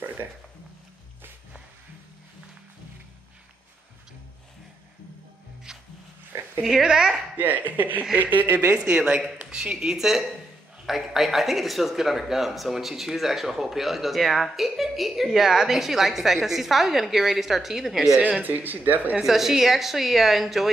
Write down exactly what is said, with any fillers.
Right there. You hear that? Yeah, it, it, it basically, like, she eats it. I, I, I think it just feels good on her gum. So when she chews the actual whole peel, it goes, yeah. Eat, eat, eat, yeah, I think she likes that because she's probably going to get ready to start teething here yeah, soon. She, she definitely And so she actually uh, enjoys